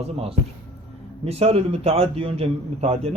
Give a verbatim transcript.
lazım azdır. Misal-ül müteaddi önce müteaddi